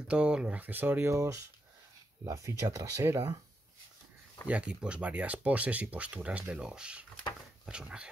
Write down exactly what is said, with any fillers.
Los accesorios, la ficha trasera y aquí pues varias poses y posturas de los personajes.